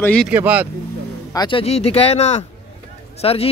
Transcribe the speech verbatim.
ईद के बाद। अच्छा जी दिखाए ना सर जी।